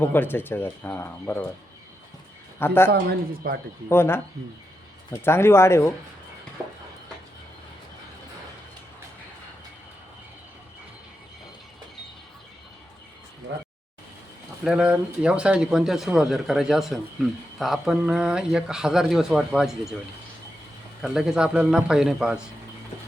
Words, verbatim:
भोकरच्या जात. हां बरोबर. आता सहा महिन्याचीच पाटाची. हो ना, चांगली वाढ आहे हो. आपल्याला व्यवसायाची कोणत्या सुरुवात जर करायची असेल तर आपण एक हजार दिवस वाट पाहायची त्याच्यावाली, कारण लगेच आपल्याला नफा हे नाही पाहायचं.